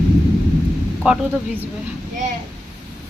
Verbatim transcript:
কত তো ভিজবে।